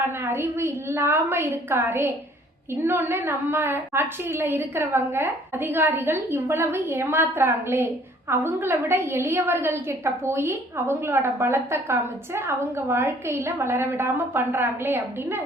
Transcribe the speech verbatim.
அறிவு இல்லாம இருக்காரே. இன்னொன்னு, நம்ம ஆட்சியில இருக்கிறவங்க அதிகாரிகள் இவ்வளவு ஏமாத்துறாங்களே, அவங்கள விட எளியவர்கள் கிட்ட போய் அவங்களோட பலத்தை காமிச்சு அவங்க வாழ்க்கையில வளர விடாம பண்றாங்களே அப்படின்னு